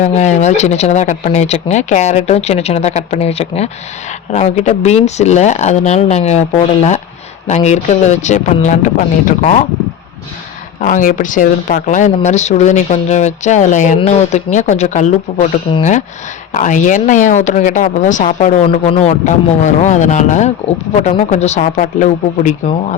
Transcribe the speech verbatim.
வெங்காயம் இந்த மாதிரி சின்ன சின்னதாக கட் பண்ணி வச்சுக்கோங்க. கேரட்டும் சின்ன சின்னதாக கட் பண்ணி வச்சுக்கோங்க. நம்மக்கிட்ட பீன்ஸ் இல்லை, அதனால நாங்கள் போடலை. நாங்கள் இருக்கிறத வச்சே பண்ணலான்ட்டு பண்ணிகிட்ருக்கோம். அவங்க எப்படி செய்யுதுன்னு பார்க்கலாம். இந்த மாதிரி சுடுதண்ணி கொஞ்சம் வச்சு அதில் எண்ணெய் ஊற்றுக்குங்க, கொஞ்சம் கல்லுப்பு போட்டுக்குங்க. எண்ணெய் ஏன் ஊற்றுறோன்னு கேட்டால் அப்போ தான் சாப்பாடு ஒன்றுக்கு ஒன்று ஒட்டாமல் வரும். அதனால் உப்பு போட்டோம்னா கொஞ்சம் சாப்பாட்டில் உப்பு பிடிக்கும்.